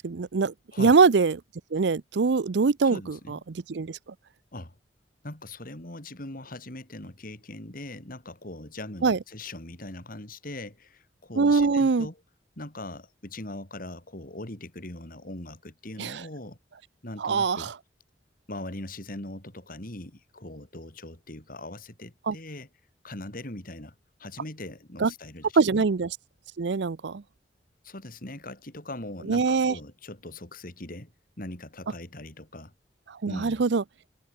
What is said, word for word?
で、ななはい。山でですよね。どうどういった音そうですね。楽ができるんですか？あ、なんかそれも自分も初めての経験で、なんかこうジャムのはい。セッションみたいな感じで、こうう自然ーん。となんか内側からこう降りてくるような音楽っていうのを、なんとなくはあ。周りの自然の音とかにこう同調っていうか合わせてっあ、て奏でるみたいな、初あ、めての楽スタイル器とかでしたね。じゃないんですすね、なんか。そうですね、楽器とかもなんかええ。こうちょっと即席で何かあ、叩いたりとか、うん。なるほど。